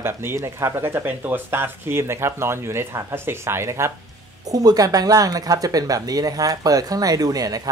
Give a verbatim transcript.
แบบนี้นะครับแล้วก็จะเป็นตัว Starscream นะครับนอนอยู่ในถาดพลาสติกใสนะครับคู่มือการแปลงร่างนะครับจะเป็นแบบนี้นะฮะเปิดข้างในดูเนี่ยนะครับ